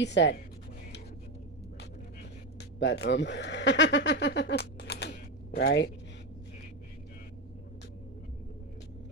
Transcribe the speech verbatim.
he said. But, um, right?